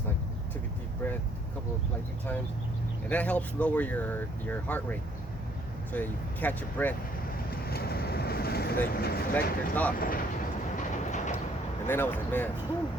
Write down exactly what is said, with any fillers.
like took a deep breath a couple of like three times, and that helps lower your your heart rate, so that you catch your breath, and then you collect your thought. And then I was like, man, whew,